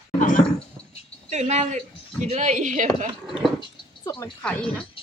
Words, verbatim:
ตื่นมาเลยกินเลยอีกซุปมันขายอีกนะ